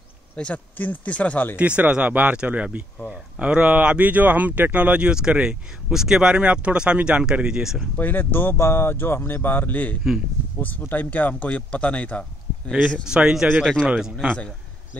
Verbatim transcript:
ऐसा तीन तीसरा साल है, तीसरा साल बाहर चलो अभी। और अभी जो हम टेक्नोलॉजी यूज कर रहे हैं उसके बारे में आप थोड़ा सा हमें जानकारी दीजिए सर। पहले दो बार जो हमने बार ले उस टाइम क्या हमको ये पता नहीं था, सॉइल चार्जर टेक्नोलॉजी।